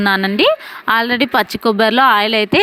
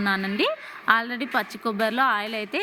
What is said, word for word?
నానండి already పచ్చి కొబ్బరిలో oil అయితే